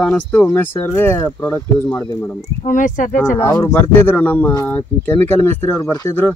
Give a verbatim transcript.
ಅನಿಸ್ತು Umesh ಸರ್ದೇ product use ಮಾಡಿದೆ madam. Umesh ಸರ್ದೇ ಚಲೋ ಅವ್ರು ಬರ್ತಿದ್ರು, ನಮ್ಮ ಕೆಮಿಕಲ್ ಮಿಸ್ತ್ರಿ ಅವ್ರು ಬರ್ತಿದ್ರು,